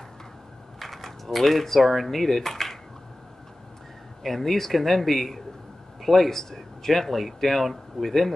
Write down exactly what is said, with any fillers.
lids are needed, and these can then be placed gently down within the